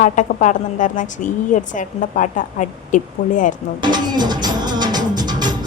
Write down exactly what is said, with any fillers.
പാട്ടൊക്കെ പാടുന്നുണ്ടായിരുന്നു. ആക്ച്വലി ഈ ഒരു ചേട്ടൻ്റെ പാട്ട് അടിപൊളിയായിരുന്നു.